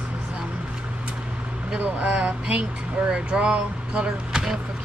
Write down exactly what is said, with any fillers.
This is um, little uh, paint or a draw color, you know, for